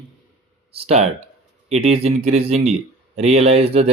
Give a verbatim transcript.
start. It is increasingly realized that